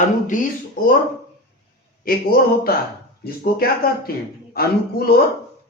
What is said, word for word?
अनुदिश और एक और होता है जिसको क्या कहते हैं, अनुकूल और